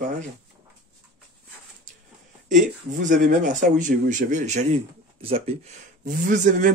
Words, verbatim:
pages. Et vous avez même, à ça oui, j'avais, j'allais zapper, vous avez même